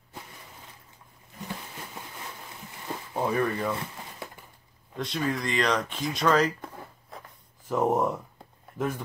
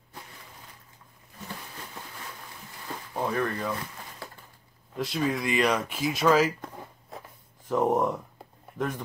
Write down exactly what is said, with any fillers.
Oh, here we go. This should be the uh, key tray. So, uh, there's the